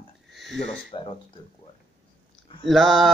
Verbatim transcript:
Io lo spero a tutto il cuore. La